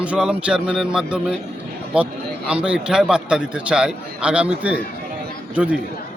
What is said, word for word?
শামসুল আলম চেয়ারম্যানের মাধ্যমে আমরা এটাই বার্তা দিতে চাই, আগামীতে যদি